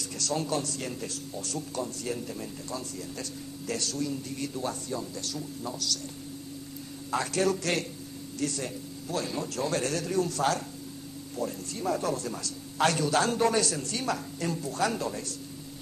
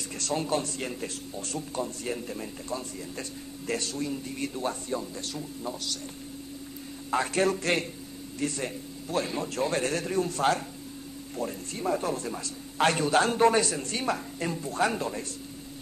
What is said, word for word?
que son conscientes o subconscientemente conscientes de su individuación, de su no ser. Aquel que dice, bueno, yo veré de triunfar por encima de todos los demás, ayudándoles encima, empujándoles,